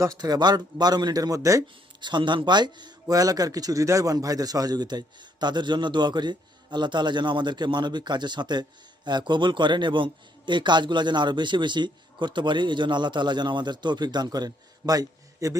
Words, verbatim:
দশ থেকে বারো বারো মিনিটের মধ্যেই সন্ধান পায় ওই এলাকার কিছু হৃদয়বান ভাইদের সহযোগিতায়। তাদের জন্য দোয়া করি আল্লাহ তাআলা যেন আমাদেরকে মানবিক কাজের সাথে কবুল করেন এবং এই কাজগুলো যেন আরও বেশি বেশি করতে পারি, এই জন্য আল্লাহ তাআলা যেন আমাদের তৌফিক দান করেন। ভাই